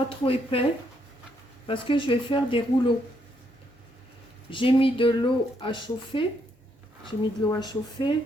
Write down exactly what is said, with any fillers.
Pas trop épais parce que je vais faire des rouleaux. J'ai mis de l'eau à chauffer. J'ai mis de l'eau à chauffer.